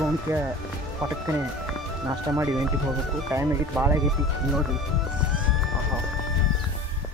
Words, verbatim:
ಅದಕ್ಕೆ ಪಟಕ್ಕನೆ ನಾಷ್ಟ ಮಾಡಿ ವೆಂಟಿಗೆ ಹೋಗ್ಬೇಕು. ಟೈಮ್ ಆಗೈತಿ, ಭಾಳ ಆಗೈತಿ ನೋಡಿರಿ.